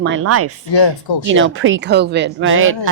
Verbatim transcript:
my life. Yeah, of course. You yeah. know, pre-COVID, right? Yeah.